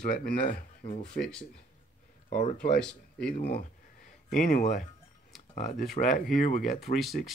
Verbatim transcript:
Let me know and we'll fix it or replace it, either one. Anyway, uh, this rack here, we got three sixteen